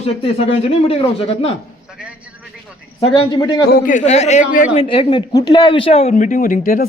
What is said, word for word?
शकते, सगळ्यांची नाही मीटिंग राहू शकत ना. सगळ्यांची मीटिंग होती, सगळ्यांची मीटिंग. ओके, एक एक मिनिट एक मिनिट कुठल्या विषयावर मीटिंग होती ते